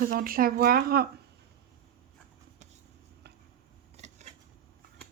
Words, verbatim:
Je présente l'avoir.